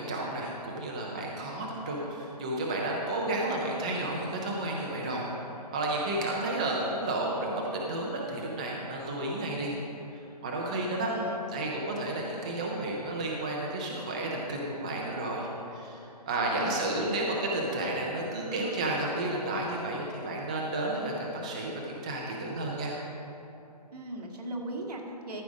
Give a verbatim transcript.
trọng này, cũng như là bạn khó tập trung dù cho bạn đã cố gắng là bạn thay đổi những cái thói quen như vậy rồi. Hoặc là nhiều khi cảm thấy là mức độ rất mất định hướng đó, thì lúc này nên lưu ý ngay đi. Và đôi khi nữa đó, đây cũng có thể là những cái dấu hiệu nó liên quan đến cái sức khỏe thần kinh của bạn nữa rồi. Và giả sử nếu mà cái tình trạng này nó cứ kéo dài lặp đi lặp lại như vậy thì bạn nên đến với các bác sĩ và kiểm tra kỹ lưỡng hơn nha. Ừ, mình sẽ lưu ý nha. Vậy